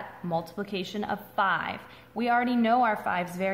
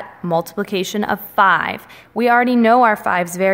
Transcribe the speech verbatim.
multiplication of five. We already know our fives very